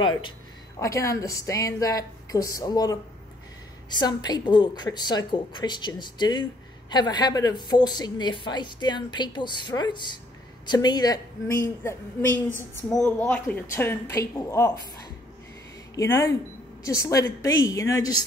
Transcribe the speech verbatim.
wrote. I can understand that because a lot of, some people who are so-called Christians do have a habit of forcing their faith down people's throats. To me, that mean that means it's more likely to turn people off. You know, just let it be. You know, just